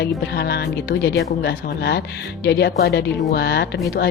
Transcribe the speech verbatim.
lagi berhalangan gitu, jadi aku nggak sholat, jadi aku ada di luar dan itu